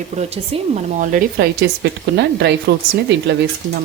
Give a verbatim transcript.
ఇప్పుడు వచ్చేసి మనం ఆల్రెడీ ఫ్రై చేసి పెట్టుకున్న డ్రై ఫ్రూట్స్ని దీంట్లో వేసుకుందాం.